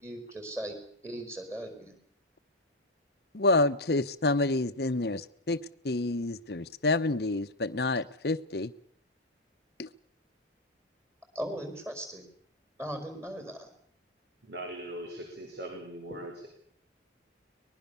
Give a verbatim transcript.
you just say geezer, don't you? Well, if somebody's in their sixties or seventies, but not at fifty. Oh, interesting. No, I didn't know that. Not even early sixties, seventies anymore, I see.